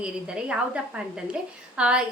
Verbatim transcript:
ಹೇಳಿದ್ದಾರೆ. ಯಾವುದಪ್ಪ ಅಂತಂದರೆ